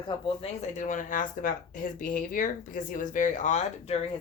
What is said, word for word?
A couple of things I did want to ask about his behavior, because he was very odd during his